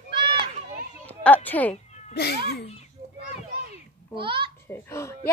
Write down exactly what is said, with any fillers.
Up two. One, two. Yeah.